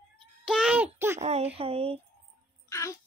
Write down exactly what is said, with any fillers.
Hai hai.